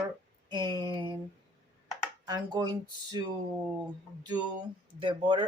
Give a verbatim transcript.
and I'm going to do the butter